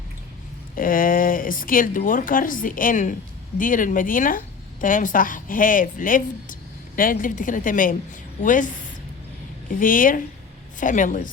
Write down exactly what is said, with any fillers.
skilled workers in دير المدينة. تمام صح. have lived لأن lived كده تمام with their families.